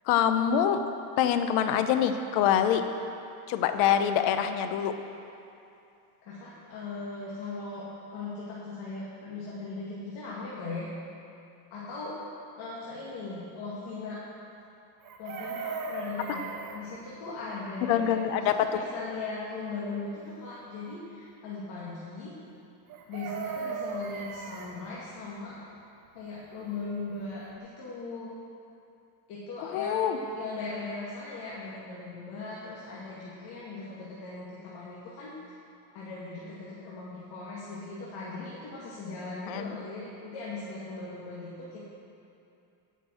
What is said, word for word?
Kamu pengen kemana aja nih ke Bali? Coba dari daerahnya dulu. Kakak, eee, kalau kalau kita ke sayap wisata Indonesia Indonesia rame nggak ya? Atau eee, ke ini, Lovina. Lovina kakak pernah denger Apa? nggak? Di situ tuh ada Enggak, enggak, enggak. di Ada apa situ tuh? bisa lihat lumba-lumba gitu tuh Kak. Jadi pagi-pagi biasanya tuh bisa ngeliat sunrise sama kayak lumba-lumba gitu. Itu yang Oh, yang daerah-daerah sana ya, banyak lumba-lumba, terus ada juga yang deket-deket dengan Bukit Tamang gitu kan, ada di deket-deket ke Monkey Forest gitu-gitu kan. Jadi itu masih sejalan gitu loh. mm. Jadi nanti abis lihat lumba-lumba gitu kita